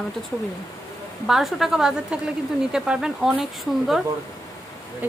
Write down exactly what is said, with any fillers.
এটা ছবি নেই। বারোশো টাকা বাজার থাকলে কিন্তু নিতে পারবেন, অনেক সুন্দর।